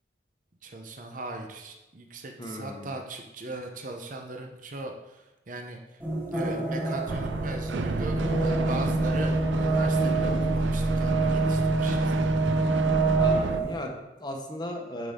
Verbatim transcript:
Çalışan hayır. Yüksek hatta Hmm. ç- ç- çalışanların çoğu yani evet mekatronik mezunuydu. Bazıları üniversite bile okumamıştı. Kendini geliştirmişti. Anladım. Yani aslında